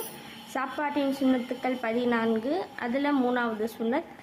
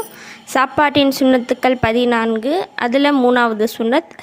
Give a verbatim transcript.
சாப்பாட்டின் சுன்னத்துக்கள் பதினான்கு. அதில் மூணாவது சுன்னத்